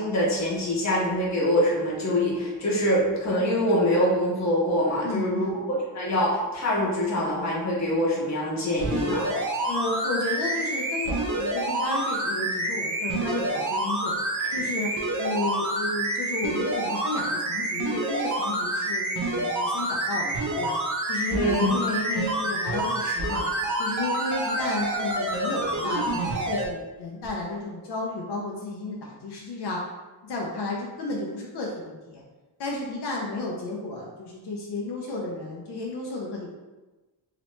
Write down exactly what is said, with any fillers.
的前提下，你会给我什么建议？就是可能因为我没有工作过嘛，就是嗯。如果我真的要踏入职场的话，你会给我什么样的建议吗？呃，我觉得就是分两个，就是当然这个只是我个人的一个观点，就是，嗯嗯，就是我觉得可能分两个层级，第一个层级是就是你先找到了，对吧？就是因为因为就是还要务实嘛，就是因为因为一旦那个没有的话，可能会给人带来的这种焦虑，包括自信心的打击，实际上在我看来，这根本就不是个体问题。但是，一旦没有结果，就是这些优秀的人，这些优秀的个体